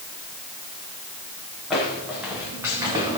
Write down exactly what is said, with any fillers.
(no speech)